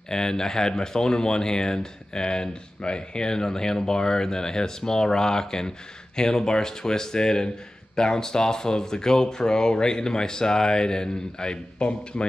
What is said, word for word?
and I had my phone in one hand and my hand on the handlebar, and then I hit a small rock and handlebars twisted and bounced off of the GoPro right into my side, and I bumped my